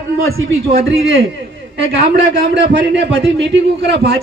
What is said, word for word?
CP Chaudhary રે એ ગામડા ગામડા ફરીને બધી મીટિંગો કરે.